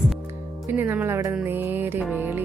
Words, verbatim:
പിന്നെ നമ്മൾ അവിടെ നിന്ന് നേരെ വേളി